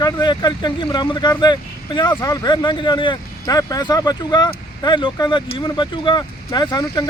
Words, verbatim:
ਕੱਢਦੇ ਇੱਕ ਵਾਰੀ ਚੰਗੀ ਮੁਰੰਮਤ ਕਰਦੇ ਪੰਜਾਹ ਸਾਲ ਫਿਰ ਲੰਘ ਜਾਣੇ ਆ। ਨਾ ਪੈਸਾ ਬਚੂਗਾ, ਨਾ ਲੋਕਾਂ ਦਾ ਜੀਵਨ ਬਚੂਗਾ, ਨਾ ਸਾਨੂੰ ਚੰਗਾ